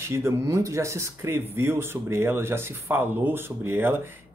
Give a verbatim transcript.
muito já se escreveu sobre ela, já se falou sobre ela,